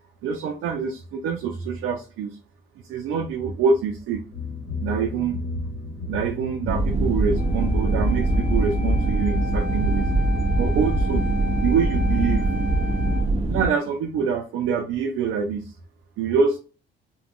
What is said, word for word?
You know, sometimes it's, in terms of social skills, it is not the what you say that even that even that people will respond or that makes people respond to you in certain ways, but also the way you behave. Now there are some people that from their behavior like this, you just